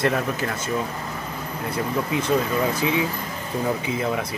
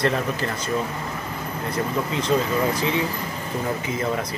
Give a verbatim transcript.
Es el árbol que nació en el segundo piso del Solar City, de una orquídea brasileña.